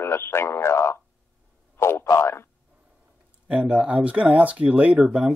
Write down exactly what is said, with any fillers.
to sing uh, full time. And uh, I was going to ask you later, but I'm